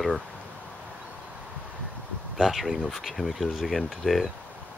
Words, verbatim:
Battering of chemicals again today.